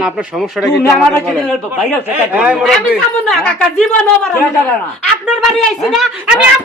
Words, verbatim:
আপনার সমস্যাটা কি? তুমি আমার বাড়িতে বাইরে আছে। আমি যাব না কাকা, জীবন ওভার হবে না। আপনার বাড়ি আইছি না আমি।